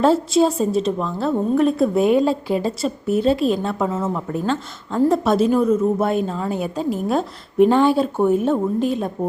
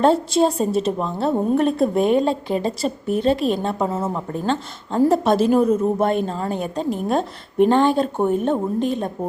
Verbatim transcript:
தொடர்ச்சியாக செஞ்சுட்டு வாங்க. உங்களுக்கு வேலை கிடைச்ச பிறகு என்ன பண்ணணும் அப்படின்னா, அந்த பதினோரு ரூபாய் நாணயத்தை நீங்கள் விநாயகர் கோயிலில் உண்டியில் போ